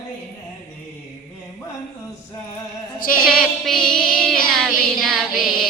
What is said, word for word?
చెప్పి నవి నవే